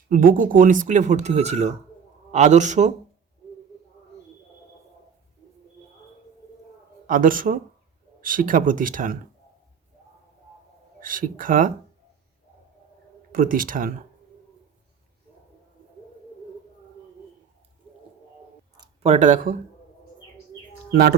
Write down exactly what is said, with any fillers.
বুকু কোন স্কুলে ভর্তি হয়েছিল? আদর্শ আদর্শ শিক্ষা প্রতিষ্ঠান শিক্ষা প্রতিষ্ঠান পরেরটা দেখো, নাটক